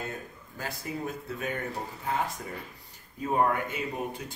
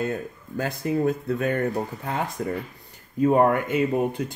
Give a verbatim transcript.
Messing with the variable capacitor, you are able to